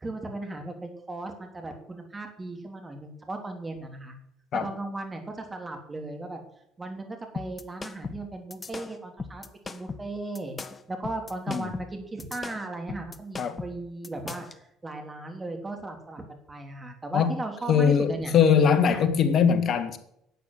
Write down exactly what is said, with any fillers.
คือมันจะเป็นอาหารแบบเป็นคอร์สมันจะแบบคุณภาพดีขึ้นมาหน่อยหนึ่งเฉพาะตอนเย็นอะนะคะแต่ตอนกลางวันเนี่ยก็จะสลับเลยว่าแบบวันหนึ่งก็จะไปร้านอาหารที่มันเป็นบุฟเฟ่ต์ตอนเช้าๆจะไปกินบุฟเฟ่ต์แล้วก็ตอนกลางวันมากินพิซซ่าอะไรเนี่ยค่ะก็จะมีฟรีแบบว่าหลายร้านเลยก็สลับสลับกันไปอะค่ะแต่ว่าที่เราชอบคือมากที่สุดเลยเนี่ยคือร้านไหนก็กินได้เหมือนกัน